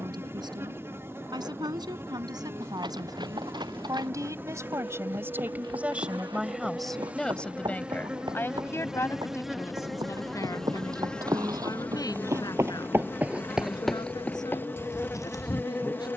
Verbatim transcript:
Monte Cristo. I suppose you have come to sympathize with me, for indeed misfortune has taken possession of my house. "No," said the banker. "I have appeared rather ridiculous in that affair when the devotees are remain in the background. Can you come out then, son?"